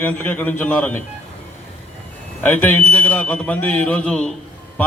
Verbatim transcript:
గంటలకి ఎక్కడి నుంచి ఉన్నారని. అయితే ఇంటి దగ్గర కొంతమంది ఈరోజు